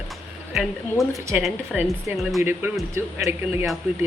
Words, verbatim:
രണ്ട് മൂന്ന് രണ്ട് ഫ്രണ്ട്സ് ഞങ്ങൾ വീഡിയോ കോൾ വിളിച്ചു, ഇടയ്ക്കൊന്ന് ഗ്യാപ്പ് കിട്ടി.